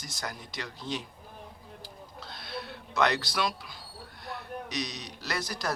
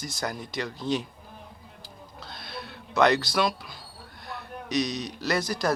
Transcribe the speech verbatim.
si ça n'était rien. Par exemple, et les États-Unis